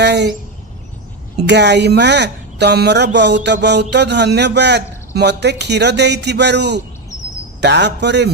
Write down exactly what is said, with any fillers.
ଗାଈ ମା ତମର ବହୁତ ବହୁତ ଧନ୍ୟବାଦ ମୋତେ କ୍ଷୀର ଦେଇଥିବାରୁ। ତାପରେ